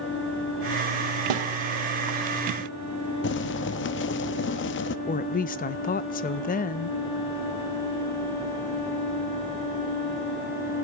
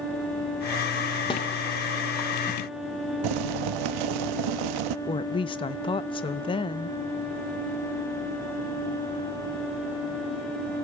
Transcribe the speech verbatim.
Or at least I thought so then.